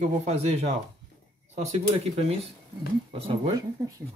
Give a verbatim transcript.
que eu vou fazer já, ó. Só segura aqui pra mim, uhum. Por favor.